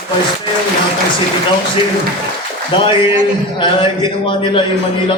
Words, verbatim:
Vice Mayor, mga City Council, dahil uh, ginawa nila yung Manila